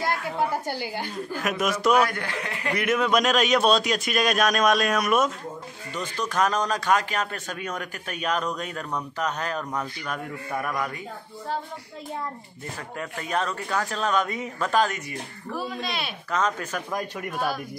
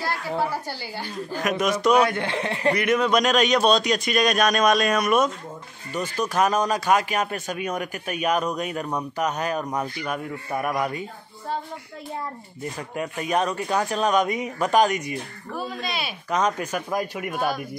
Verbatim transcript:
जाके पता चलेगा। दोस्तों वीडियो में बने रहिए, बहुत ही अच्छी जगह जाने वाले हैं हम लोग। दोस्तों खाना वाना खा के यहाँ पे सभी औरतें तैयार हो गई। इधर ममता है और मालती भाभी, रुपतारा भाभी, सब लोग तैयार हैं। देख सकते हैं तैयार होके कहाँ चलना भाभी बता दीजिए। घूमने। कहाँ पे? सरप्राइज छोड़ी, बता दीजिए।